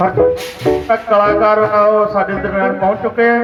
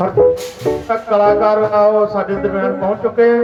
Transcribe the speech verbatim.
ਕਲਾਕਾਰ ਸਾਡੇ ਦਰਮਿਆਨ ਪਹੁੰਚ ਚੁੱਕੇ